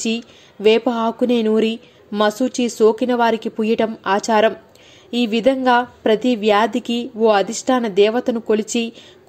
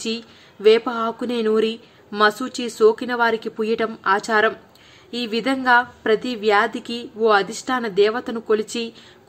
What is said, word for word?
వేప ఆకునే నూరి మసూచి సోకిన వారికి పుయ్యటం ఆచారం. ఈ విధంగా ప్రతి వ్యాధికి ఓ అధిష్టాన దేవతను కొలిచి